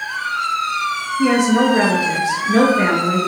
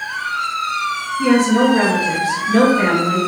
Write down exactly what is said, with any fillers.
He has no relatives, no family,